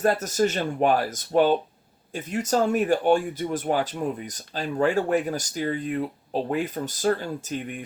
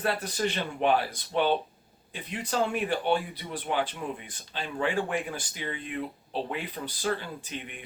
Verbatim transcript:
that decision wise? Well, if you tell me that all you do is watch movies, I'm right away going to steer you away from certain T Vs